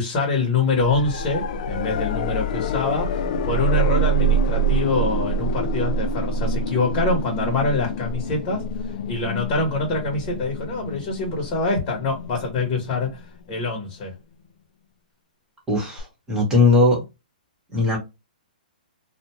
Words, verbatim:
usar el número once en vez del número que usaba por un error administrativo en un partido ante Ferro. O sea, se equivocaron cuando armaron las camisetas y lo anotaron con otra camiseta. Y dijo, no, pero yo siempre usaba esta. No, vas a tener que usar el once. Uf, no tengo ni la